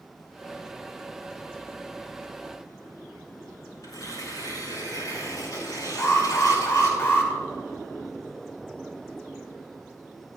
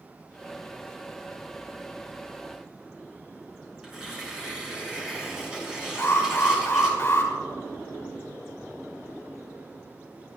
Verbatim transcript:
(no speech)